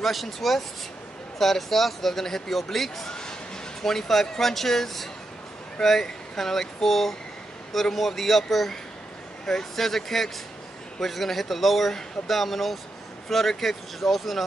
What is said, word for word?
Russian twist, side to start, so that's gonna hit the obliques. twenty-five crunches, right? Kind of like full, a little more of the upper, right? Scissor kicks, which is gonna hit the lower abdominals. Flutter kicks, which is also gonna